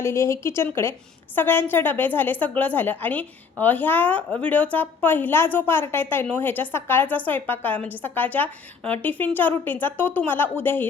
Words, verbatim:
आलेली आहे किचनकडे. सगळ्यांचे डबे झाले, सगळं झालं. आणि ह्या व्हिडिओचा पहिला जो पार्ट आहे ताईनो ह्याच्या सकाळचा स्वयंपाक म्हणजे सकाळच्या टिफिनच्या रुटीनचा तो तुम्हाला उद्या येईल.